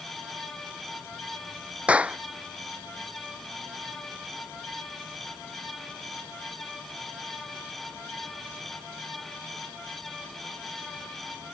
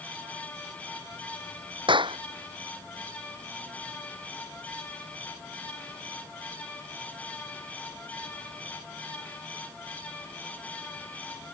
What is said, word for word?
(no speech)